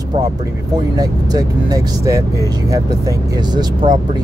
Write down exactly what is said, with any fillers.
property, before you take the next step, is you have to think, is this property